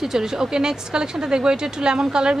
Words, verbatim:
ছেচল্লিশ। ওকে, নেক্সট কালেকশনটা দেখবো, এটা একটু লেমন কালার